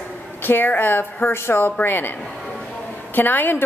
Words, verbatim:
care of Herschel Brannon. Can I endorse